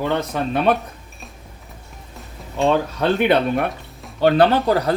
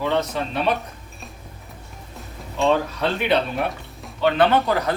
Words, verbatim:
थोड़ा सा नमक और हल्दी डालूंगा, और नमक और हल्दी